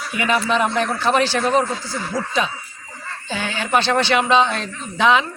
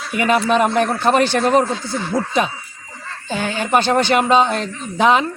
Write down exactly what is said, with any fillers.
এখানে আপনার আমরা এখন খাবার হিসেবে ব্যবহার করতেছি ভুট্টা, এর পাশাপাশি আমরা ধান